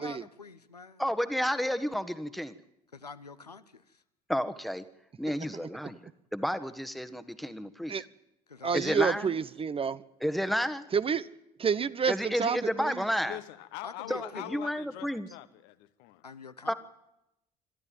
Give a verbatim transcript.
I'm a priest, man. Oh, but then how the hell you gonna get in the kingdom? Because I'm your conscience. Oh, okay. Man, you're a liar. The Bible just says it's gonna be a kingdom of priests. Uh, is it lying? Priest, you know. Is it lying? Can we? Can you address the topic? Is, is the Bible lying? Listen, I, I so if you ain't a priest, I'm your conscience. Uh,